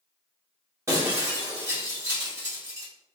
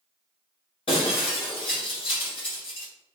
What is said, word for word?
(no speech)